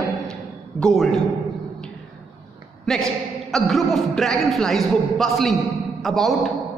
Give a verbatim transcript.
gold. Next, a group of dragonflies were bustling about